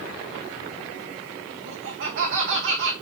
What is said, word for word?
(no speech)